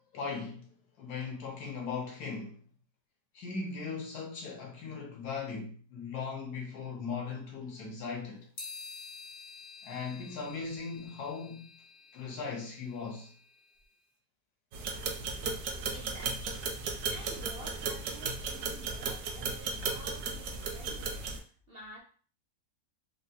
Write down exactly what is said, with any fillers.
Pi when talking about him. He gave such accurate value long before modern tools existed, and it's amazing how precise he was. Exactly. And what fascinates me most is how he blended math